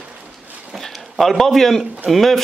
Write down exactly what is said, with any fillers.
Albowiem my